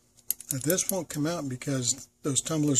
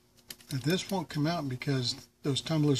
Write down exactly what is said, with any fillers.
Now this won't come out because those tumblers